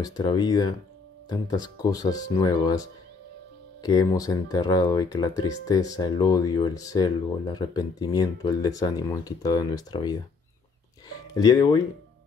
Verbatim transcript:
nuestra vida tantas cosas nuevas que hemos enterrado y que la tristeza, el odio, el celo, el arrepentimiento, el desánimo han quitado de nuestra vida. El día de hoy